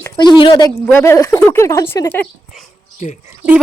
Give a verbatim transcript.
ওই যে হিরো দেখ ববে দুঃখের গান শুনে